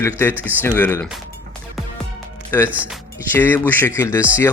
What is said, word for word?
birlikte etkisini görelim. Evet, içeriği bu şekilde siyah